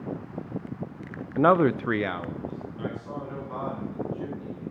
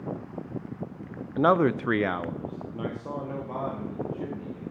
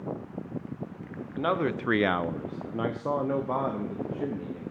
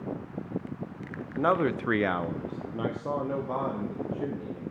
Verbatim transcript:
Another three hours, and I saw no bottom to the chimney.